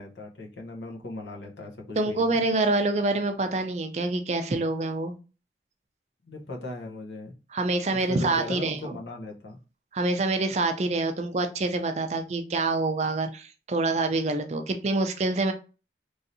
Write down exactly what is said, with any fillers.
रहता, ठीक है ना, मैं उनको मना लेता, ऐसा कुछ भी तुमको नहीं है। मेरे घर वालों के बारे में पता नहीं है क्या कि कैसे लोग हैं वो? नहीं पता है मुझे, हमेशा मेरे इसलिए तो कह साथ रहा ही मैं रहे उनको हो। मना लेता। हमेशा मेरे साथ ही रहे हो, तुमको अच्छे से पता था कि क्या होगा अगर थोड़ा सा भी गलत हो। कितनी मुश्किल से मैं